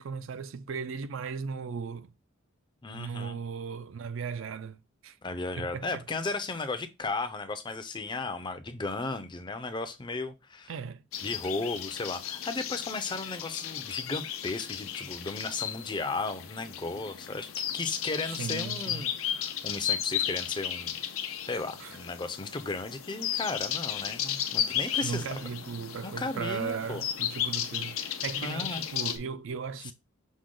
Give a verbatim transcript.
começaram a se perder demais no, Uhum. no, na viajada. A viajada. É, porque antes era assim um negócio de carro, um negócio mais assim, ah, uma, de gangues, né? Um negócio meio É, de roubo, sei lá. Aí depois começaram um negócio gigantesco de tipo, dominação mundial, um negócio. Acho que quis querendo ser sim, sim. um, um Missão Impossível, querendo ser um, sei lá, um negócio muito grande que, cara, não, né? Não, nem Não precisava. cabia pro, pra, Não coisa- cabia, pô. pra, pro tipo do filme. É que nem, Ah, tipo, eu, eu assisti.